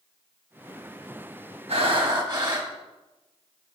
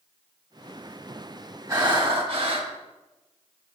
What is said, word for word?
(no speech)